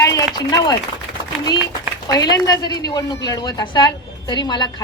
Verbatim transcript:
या चिन्हावर तुम्ही पहिल्यांदा जरी निवडणूक लढवत असाल तरी मला